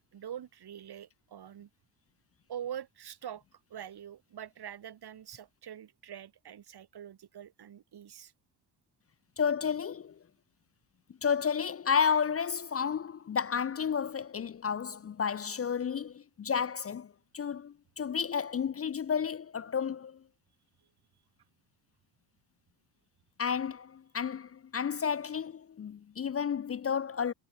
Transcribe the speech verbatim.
don't rely on overt stock value, but rather than subtle trade and psychological unease. Totally, totally. I always found The Haunting of a Hill House by Shirley Jackson to to be a incredibly autom- and un- unsettling even without a